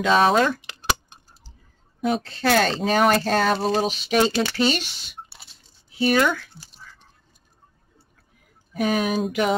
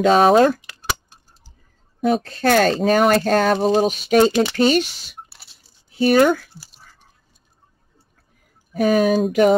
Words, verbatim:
dollar. Okay, now I have a little statement piece here. And uh,